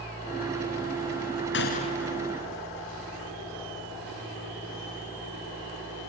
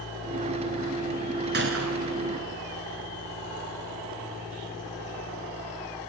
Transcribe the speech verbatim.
(no speech)